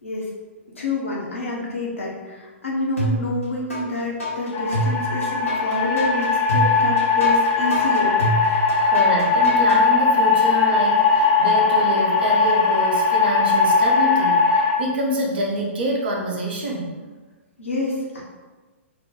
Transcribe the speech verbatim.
Yes, true one. I agree that. And you know, knowing that the distance isn't far away makes the tough days easier. Correct. In planning the future, like where to live, career goals, financial stability, becomes a delicate conversation. Yes,